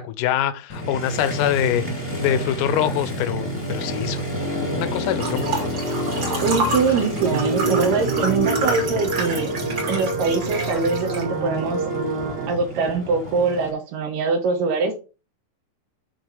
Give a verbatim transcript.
maracuyá o una salsa de, de frutos rojos, pero, pero sí, son una cosa del otro mundo. Oye, qué delicia. Recuerdo que en una causa de que en los países tal vez de pronto podamos adoptar un poco la gastronomía de otros lugares.